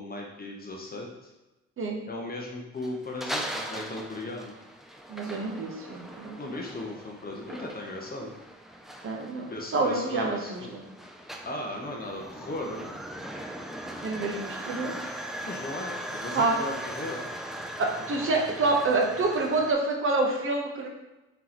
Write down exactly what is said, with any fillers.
o Mikey dezassete, é É. o mesmo que o Parasita, aquele coreano. Mas eu não vi esse filme. Não viste o filme Parasita? Até está engraçado. Tá, não. Esse, Só esse, já me assusta. Ah, não é nada de terror. Eu não vejo muito terror. Ah. Ah, tu, tu, a tua pergunta foi qual é o filme que